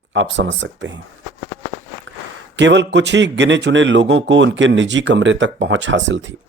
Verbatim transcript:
आप समझ सकते हैं। केवल कुछ ही गिने चुने लोगों को उनके निजी कमरे तक पहुंच हासिल थी।